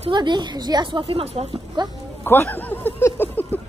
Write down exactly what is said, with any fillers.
Tout va bien, j'ai assoiffé ma soif. Quoi? Quoi?